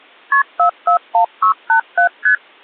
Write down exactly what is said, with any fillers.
(no speech)